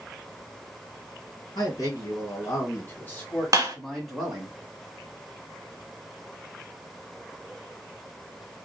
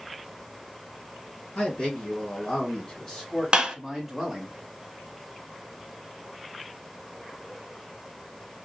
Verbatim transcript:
I beg you will allow me to escort you to my dwelling.